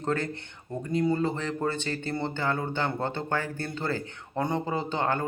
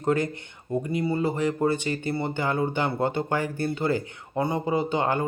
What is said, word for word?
করে অগ্নিমূল্য হয়ে পড়েছে ইতিমধ্যে আলুর দাম। গত কয়েকদিন ধরে অনবরত আলুর